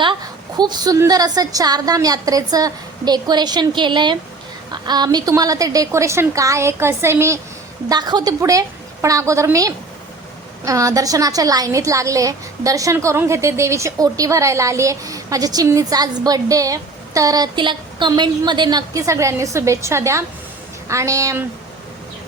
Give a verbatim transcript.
खूप सुंदर असं चारधाम यात्रेचं डेकोरेशन केलं आहे. मी तुम्हाला ते डेकोरेशन काय आहे कसं आहे मी दाखवते पुढे, पण अगोदर मी दर्शनाच्या लाईनीत लागले, दर्शन करून घेते. देवीची ओटी भरायला आली आहे. माझ्या चिमणीचा आज बड्डे आहे, तर तिला कमेंटमध्ये नक्की सगळ्यांनी शुभेच्छा द्या. आणि